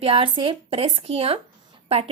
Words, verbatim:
प्यार से प्रेस किया।